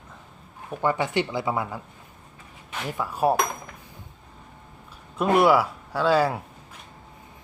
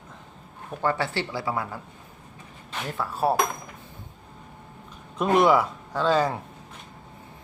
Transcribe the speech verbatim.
หกร้อยแปดสิบอะไรประมาณนั้นอันนี้ฝาครอบเครื่องเรือแรง